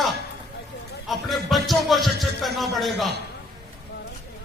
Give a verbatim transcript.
अपने बच्चों को शिक्षित करना पड़ेगा।